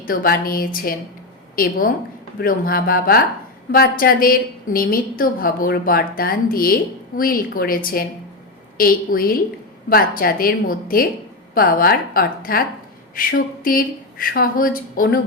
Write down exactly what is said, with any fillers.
নিমিত্ত বানিয়েছেন এবং ব্রহ্মা বাবা বাচ্চাদের নিমিত্ত ভবর বরদান দিয়ে উইল করেছেন। এই উইল বাচ্চাদের মধ্যে পাওয়ার অর্থাৎ শক্তির সহজ অনুভূতি